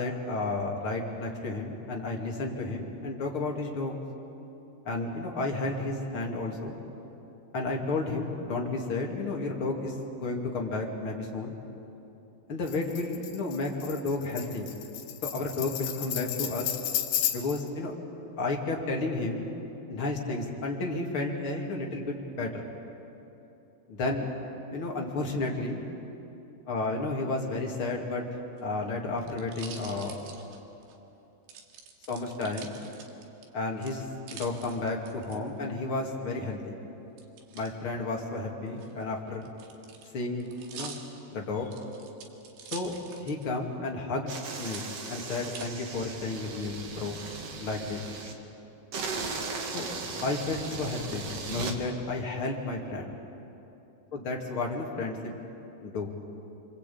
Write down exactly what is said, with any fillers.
sat uh, right next to him, and I listened to him and talk about his dogs. And you know, I held his hand also, and I told him, "Don't be sad. You know, your dog is going to come back maybe soon, and the vet will, you know, make our dog healthy. So our dog will come back to us because you know." I kept telling him nice things until he felt a you know, little bit better. Then, you know, unfortunately, uh, you know, he was very sad. But uh, later, after waiting uh, so much time, and his dog come back to home, and he was very healthy. My friend was so happy, and after seeing, you know, the dog, so he come and hugged me and said, "Thank you for staying with me, bro, like this." So I felt so happy knowing that I helped my friend. So that's what you know, friendship do.